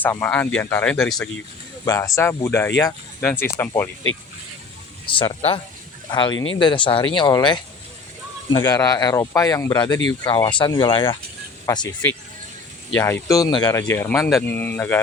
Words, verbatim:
kesamaan diantaranya dari segi bahasa, budaya, dan sistem politik. Serta hal ini didasarinya oleh negara Eropa yang berada di kawasan wilayah Pasifik, yaitu negara Jerman dan negara